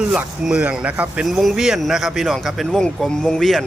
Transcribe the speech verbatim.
หลักเมืองนะครับเป็นวงเวียนนะครับพี่น้องครับเป็นวงกลมวงเวียน